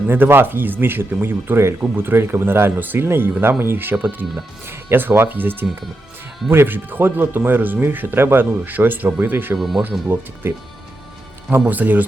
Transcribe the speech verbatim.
не давав їй знищити мою турельку, бо турелька вона реально сильна і вона мені ще потрібна. Я сховав її за стінками. Буря вже підходила, тому я розумів, що треба ну, щось робити, щоб можна було втекти. Або взагалі